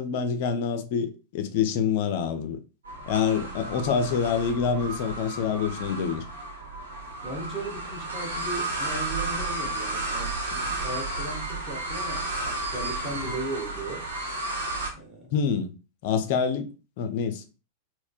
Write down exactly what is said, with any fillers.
Bence kendine has bir etkileşim var abi. Yani o tarz şeylerle ilgilenmediysen o tarz şeylerle hoşuna gidebilir. Ben hiç öyle bir kız takibi merdiveninde olmadı yani. Karakterden çok yaptım ama askerlikten dolayı oldu. Hmm. Askerlik... Ha, neyse.